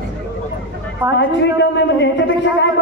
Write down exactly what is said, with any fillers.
पाच मिनिटं म्हणजे ह्याच्यापेक्षा काय